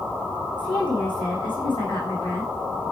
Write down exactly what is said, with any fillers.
Sandy, I said, as soon as I got my breath.